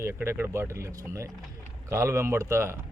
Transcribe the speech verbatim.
ఎక్కడెక్కడ bottle next ఉన్నాయి కాలు వెంబడతా